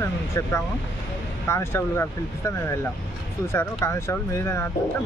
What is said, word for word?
మేము చెప్పాము, కానిస్టేబుల్ గారు పిలిపిస్తే మేము వెళ్ళాం. చూశారు కానిస్టేబుల్ మీద